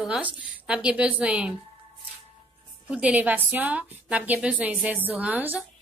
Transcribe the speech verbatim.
orange, n'a pas besoin poudre d'élévation, n'a pas besoin zeste d'orange,